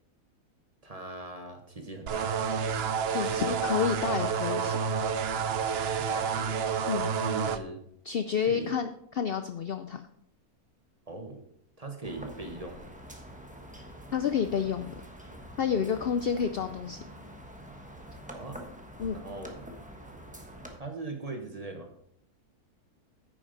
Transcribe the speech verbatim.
它体积很大，体积可以大也可以小，是取决于看看你要怎么用它。哦，它是可以备用的。它是可以备用的，它有一个空间可以装东西。啊，嗯，然后它是柜子之类吗？